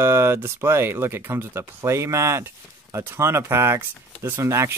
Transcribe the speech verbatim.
uh, display. Look, it comes with a play mat, a ton of packs. This one actually